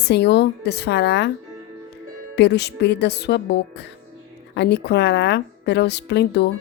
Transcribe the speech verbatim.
O Senhor desfará pelo espírito da sua boca, aniquilará pelo esplendor